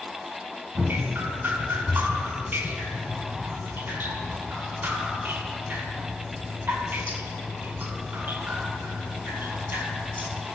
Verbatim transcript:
(no speech)